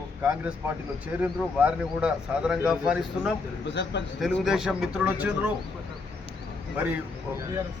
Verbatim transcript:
కాంగ్రెస్ పార్టీలో చేరిండ్రు వారిని కూడా సాధారణంగా ఆహ్వానిస్తున్నాం. తెలుగుదేశం మిత్రులు వచ్చిండ్రు, మరి